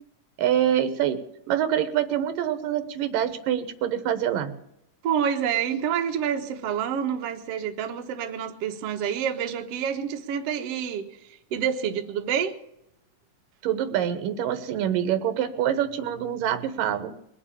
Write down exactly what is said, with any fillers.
É isso aí. Mas eu creio que vai ter muitas outras atividades pra gente poder fazer lá. Pois é, então a gente vai se falando, vai se ajeitando, você vai vendo as opções aí, eu vejo aqui e a gente senta e, e decide, tudo bem? Tudo bem. Então, assim, amiga, qualquer coisa eu te mando um zap e falo.